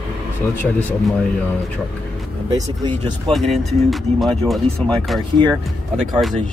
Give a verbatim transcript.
So let's try this on my uh, truck. And basically just plug it into the module, at least on my car here. Other cars, they